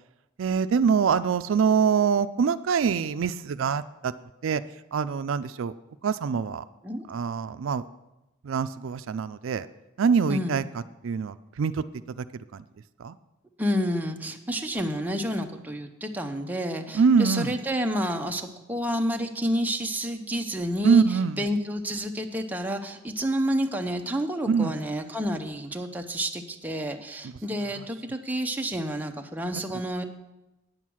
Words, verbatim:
ええ、でも、あの、その細かいミスがあったとて、あの、なんでしょう、お母様は、うん。ああ、まあ、フランス語話者なので、何を言いたいうん。かっていうのは汲み取っていただける感じですか？うーん、ま、主人も同じようなことを言ってたんで、うで、そんうん。れで、まあ、そこはあんまり気にしすぎずうんうにん。勉強を続けてたら、いつの間にかね、単語うん。力はね、かなり上達してきて、も、素晴で、らしい。時々主人はなんかフランス語の